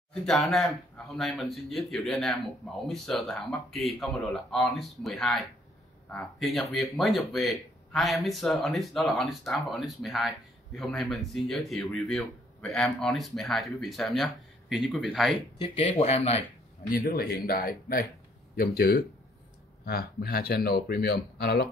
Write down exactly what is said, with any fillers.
Xin chào anh em, à, hôm nay mình xin giới thiệu đến anh em một mẫu mixer từ hãng Mackie có model là Onyx mười hai. à, Thì nhập Việt mới nhập về hai em mixer Onyx, đó là Onyx tám và Onyx mười hai. Thì hôm nay mình xin giới thiệu review về em Onyx mười hai cho quý vị xem nhé. Thì như quý vị thấy thiết kế của em này nhìn rất là hiện đại. Đây dòng chữ à, mười hai channel premium analog